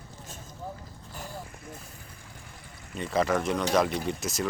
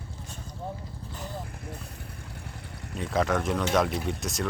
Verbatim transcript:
এই কাটার জন্য জালটি ভিড়তেছিল।